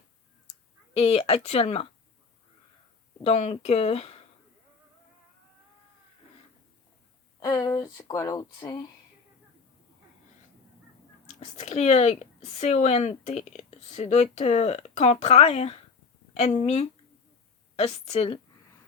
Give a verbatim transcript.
et actuellement. Donc, euh, euh, c'est quoi l'autre? C'est, c'est écrit euh, C O N T. Ça doit être euh, contraire, ennemi, hostile.